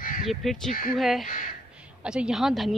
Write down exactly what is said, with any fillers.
ये फिर चीकू है। अच्छा यहाँ धनिया